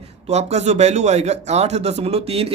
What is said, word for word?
तो आपका जो वैल्यू आएगा आठ दशमलव तीन